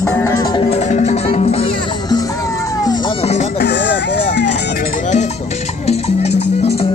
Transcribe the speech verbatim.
Bueno, Sandra, te voy a asegurar esto.